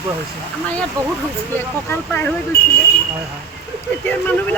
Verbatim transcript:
আমাৰ ইয়াত বহুত হৈছিলে, কঁকাল পাৰ হৈ গৈছিলে। তেতিয়া মানুহবিলাক